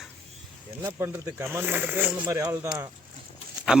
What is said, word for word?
என்ன பண்ணுறது, கமெண்ட் பண்ணுறதே இந்த மாதிரி ஆள் தான்.